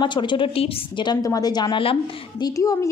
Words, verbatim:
আমার ছোটো ছোটো টিপস যেটা আমি তোমাদের জানালাম। দ্বিতীয় আমি